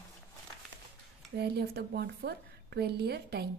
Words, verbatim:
value of the bond for twelve year time.